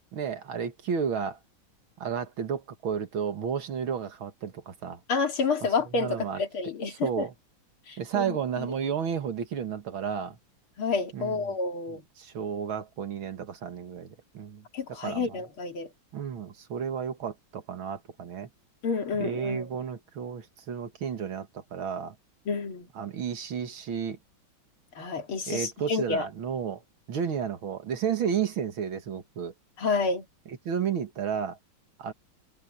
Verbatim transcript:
ね、あれ Q が上がってどっか超えると帽子の色が変わったりとかさ、ああ、します。まあ、ワッペンそんなのとかくもあって、れたり。そう。で、最後な、もうよん英語できるようになったから、はい。うん。おー。小学校にねんだかさんねんぐらいで。うん。だか結構早いらま段階で。あ、うん、それは良かったかなとかね。うんで、英う語の教室も近所にあったから、んうん。うん。あの、イーシーシー、はい。えー、石井どちらジュニア。のジュニアの方。で、先生、いい先生ですごく。はい。一度見に行ったら、